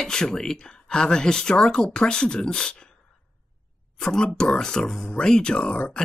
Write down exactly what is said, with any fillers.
actually have a historical precedence from the birth of radar